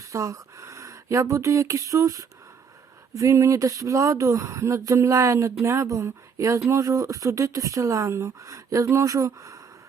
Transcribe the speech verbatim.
псах. Я буду як Ісус, Він мені дасть владу над землею, над небом, і я зможу судити вселенну. Я зможу